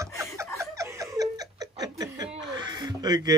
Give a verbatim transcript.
Okay. Okay.